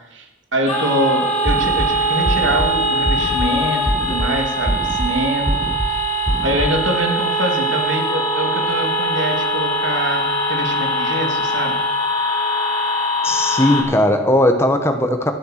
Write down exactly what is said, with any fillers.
Aí eu tô. Eu, ti- eu tive que retirar o, o revestimento e tudo mais, sabe? O cimento. Aí eu ainda tô vendo o que eu vou fazer. Talvez eu, eu, que eu tô com ideia de colocar revestimento de gesso, sabe? Sim, cara. Ó, eu tava acabando.